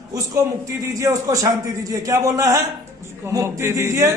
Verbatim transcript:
उसको मुक्ति दीजिए, उसको शांति दीजिए। क्या बोलना है? मुक्ति दीजिए,